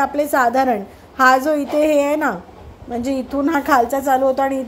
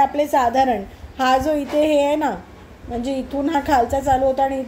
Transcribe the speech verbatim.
आपले साधारण हा जो इथे हे आहे ना, म्हणजे इथून हा खालचा चालू होता आणि